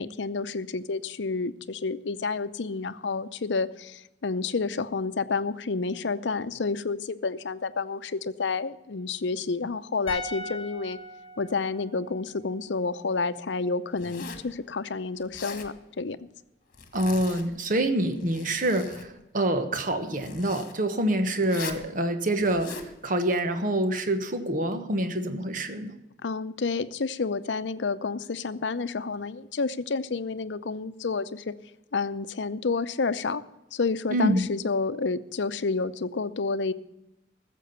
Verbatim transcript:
每天都是直接去就是离家又近，然后去的嗯，去的时候呢，在办公室里没事儿干，所以说基本上在办公室就在嗯学习。然后后来其实正因为我在那个公司工作，我后来才有可能就是考上研究生了，这个样子。哦，所以你你是呃考研的，就后面是呃接着考研，然后是出国，后面是怎么回事呢？嗯，对，就是我在那个公司上班的时候呢，就是正是因为那个工作就是嗯钱多事儿少，所以说当时嗯就呃就是有足够多的